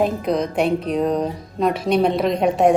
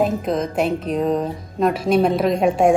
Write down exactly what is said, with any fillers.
thank you thank you ನೋಡಿರಿ ನಿಮ್ಮೆಲ್ಲರಿಗೂ ಹೇಳ್ತಾ ಇದ್ದಾರೆ